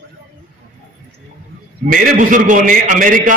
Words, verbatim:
मेरे बुजुर्गों ने अमेरिका